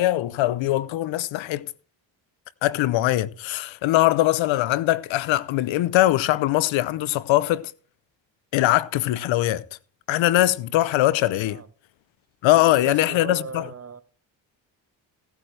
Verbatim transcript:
وخ- وبيوجهوا الناس ناحية اكل معين. النهارده مثلا عندك احنا من امتى والشعب المصري عنده ثقافة العك في الحلويات. احنا ناس بتوع حلويات شرقية. اه اه يعني احنا ناس بتوع.